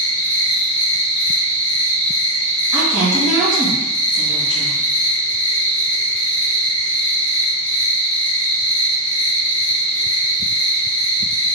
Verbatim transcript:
I can't imagine, said Ocho.